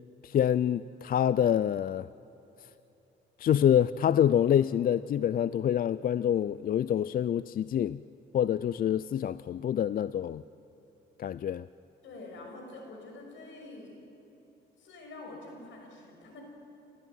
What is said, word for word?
偏他的，就是他这种类型的，基本上都会让观众有一种身如其境，或者就是思想同步的那种感觉。对，然后最我觉得最最让我震撼的是他的